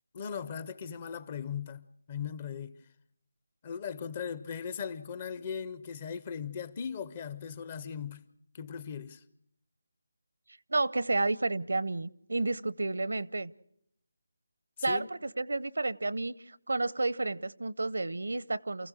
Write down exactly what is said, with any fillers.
No, no, espérate que hice mala pregunta. Ahí me enredé. Al, al contrario, ¿prefieres salir con alguien que sea diferente a ti o quedarte sola siempre? ¿Qué prefieres? No, que sea diferente a mí, indiscutiblemente. Claro, ¿Sí? porque es que si es diferente a mí, conozco diferentes puntos de vista, conozco